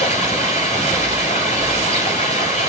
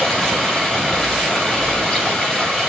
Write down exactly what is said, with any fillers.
(no speech)